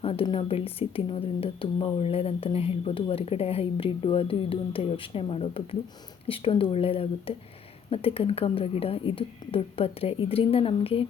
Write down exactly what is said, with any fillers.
ಅದನ್ನು ಬೆಳೆಸಿ ತಿನ್ನೋದ್ರಿಂದ ತುಂಬ ಒಳ್ಳೆಯದಂತಲೇ ಹೇಳ್ಬೋದು. ಹೊರಗಡೆ ಹೈಬ್ರಿಡ್ಡು ಅದು ಇದು ಅಂತ ಯೋಚನೆ ಮಾಡೋ ಬದಲು ಇಷ್ಟೊಂದು ಒಳ್ಳೆಯದಾಗುತ್ತೆ. ಮತ್ತು ಕನಕಾಂಬರ ಗಿಡ ಇದು ದೊಡ್ಡ ಪತ್ರೆ, ಇದರಿಂದ ನಮಗೆ